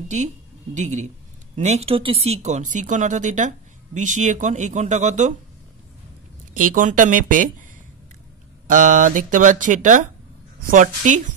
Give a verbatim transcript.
Ninety degree. Next হচ্ছে C কোণ, C কোণ অর্থাৎ এটা বিসিএ কোণ, এই কোণটা কত, এই কোণটা মেপে দেখতে পাচ্ছি এটা ফর্টি